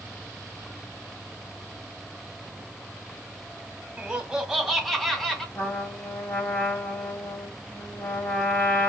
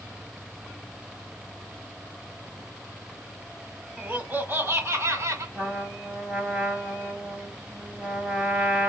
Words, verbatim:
(no speech)